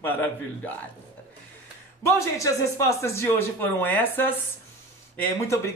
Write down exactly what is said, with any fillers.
Maravilhosa. Bom, gente, as respostas de hoje foram essas. É, muito obrigado.